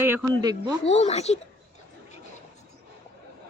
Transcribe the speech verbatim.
এখন দেখবো। ও মাছি